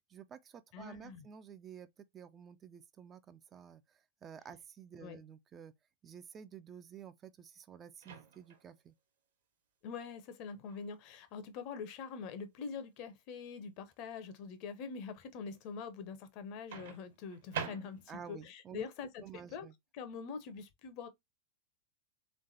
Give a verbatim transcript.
Je veux pas qu'il soit trop amer, Ah! sinon j'ai des peut-être des remontées d'estomac comme ça, heu heu, acides, Ouais. heu, donc heu, j'essaye de doser en fait aussi sur l'acidité du café. Ouais, ça c'est l'inconvénient. Alors tu peux avoir le charme et le plaisir du café, du partage autour du café, mais après ton estomac au bout d'un certain âge, heu, te te freine un petit Ah peu. oui, oui, D'ailleurs ça, c'est ça te fait dommage, peur ouais. qu'à un moment tu puisses plus boire